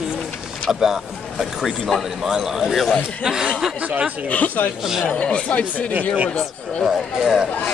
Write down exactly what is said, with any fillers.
About a creepy moment in my life. Real life. Besides sitting, besides sitting here with us, right? Uh, yeah.